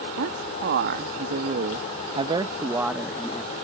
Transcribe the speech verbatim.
Thus far, the rule, averse to water and